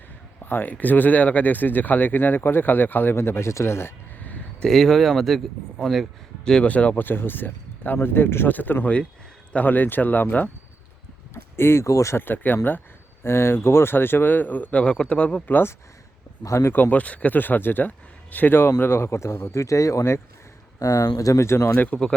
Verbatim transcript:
আর কিছু কিছু এলাকায় দেখছি যে খালের কিনারে করে, খালে খালের মধ্যে ভেসে চলে যায়। তো এইভাবে আমাদের অনেক জৈব সার অপচয় হচ্ছে। আমরা যদি একটু সচেতন হই তাহলে ইনশাল্লাহ আমরা এই গোবর সারটাকে আমরা গোবর সার হিসেবে ব্যবহার করতে পারবো, প্লাস ভার্মি কম্পোস্ট কেঁচো সার যেটা সেটাও আমরা ব্যবহার করতে পারবো। দুইটাই অনেক জমির জন্য অনেক উপকার।